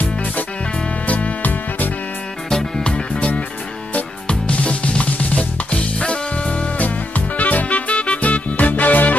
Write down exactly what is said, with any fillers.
(no speech)